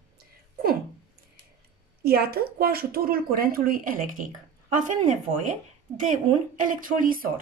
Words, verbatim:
Cum? Iată, cu ajutorul curentului electric. Avem nevoie de un electrolizor.